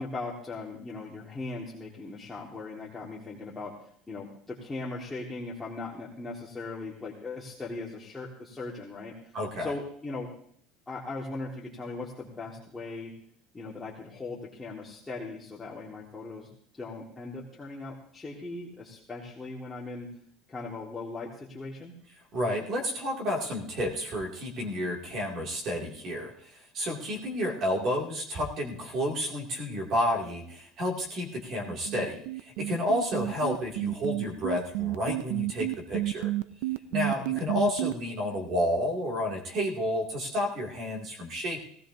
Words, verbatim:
about um, you know, your hands making the shot blurry, and that got me thinking about, you know, the camera shaking if I'm not ne necessarily like as steady as a, shirt, a surgeon, right? Okay. So, you know, I, I was wondering if you could tell me what's the best way, you know, that I could hold the camera steady so that way my photos don't end up turning out shaky, especially when I'm in kind of a low light situation? Right. Let's talk about some tips for keeping your camera steady here. So keeping your elbows tucked in closely to your body helps keep the camera steady. It can also help if you hold your breath right when you take the picture. Now, you can also lean on a wall or on a table to stop your hands from shaking.